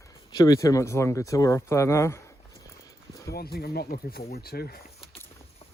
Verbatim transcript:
Should be too much longer till we're up there now. The one thing I'm not looking forward to